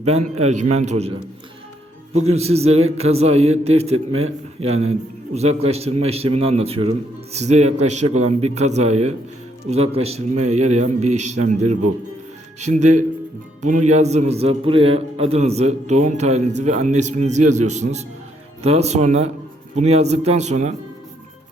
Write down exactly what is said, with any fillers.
Ben Ercüment Hoca. Bugün sizlere kazayı defnetme yani uzaklaştırma işlemini anlatıyorum. Size yaklaşacak olan bir kazayı uzaklaştırmaya yarayan bir işlemdir bu. Şimdi bunu yazdığımızda buraya adınızı, doğum tarihinizi ve anne isminizi yazıyorsunuz. Daha sonra bunu yazdıktan sonra